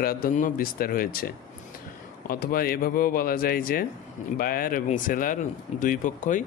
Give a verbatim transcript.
প্রাধান্য বিস্তার হয়েছে। অথবা এভাবেও বলা যায় যে বায়ার এবং সেলার দুই পক্ষই